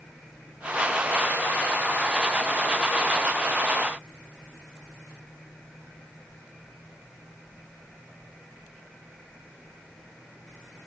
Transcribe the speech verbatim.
(no speech)